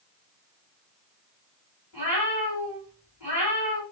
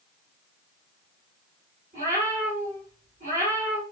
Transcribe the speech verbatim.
(no speech)